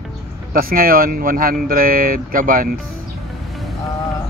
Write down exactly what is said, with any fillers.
Tapos ngayon, one hundred kabans. Uh,